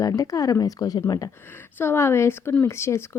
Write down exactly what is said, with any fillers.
అంటే కారం వేసుకోవచ్చు అనమాట. సో అవి వేసుకుని మిక్స్ చేసుకుని